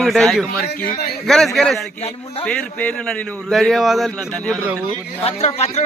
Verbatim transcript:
గణేష్ గణేష్ పేరు పేరు ధన్యవాదాలు.